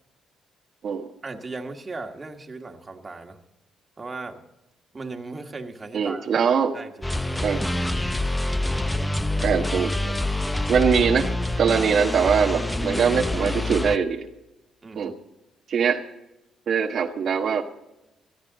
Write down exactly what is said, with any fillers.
อืมอาจจะยังไม่เชื่อเรื่องชีวิตหลังความตายเนาะเพราะว่ามันยังไม่เคยมีใครที่ตายแล้วได้จริงแต่ถูกมันมีนะกรณีนั้นแต่ว่าแบบมันก็ไม่สามารถพิสูจน์ได้อยู่ดีอืมทีเนี้ยเราจะถามคุณดาว่า